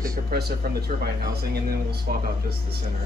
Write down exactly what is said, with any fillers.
the compressor from the turbine housing, and then we'll swap out just the center.